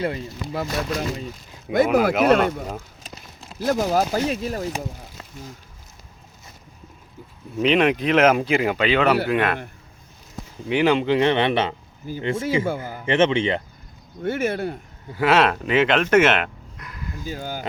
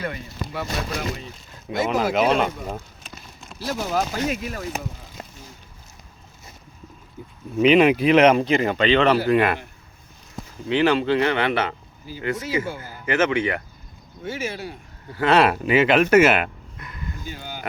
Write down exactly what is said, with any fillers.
பாப்பா அப்புறம் வை கவனம் கவனம் இல்லை பாவா பையன் கீழே வை பாவா மீனை கீழே அமுக்கிடுங்க பையோட அமுக்குங்க மீன் அமுக்குங்க வேண்டாம் எதை பிடிக்க வீடியோ எடுங்க ஆ நீங்கள் கழட்டுங்க